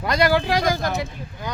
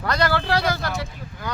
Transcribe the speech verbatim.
రాజా కొట్టు రాజా